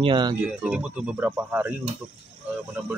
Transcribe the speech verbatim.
gitu. Jadi butuh beberapa hari untuk uh, benar-benar